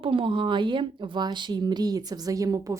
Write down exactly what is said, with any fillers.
допомагає вашій мрії. Це взаємопов'язано.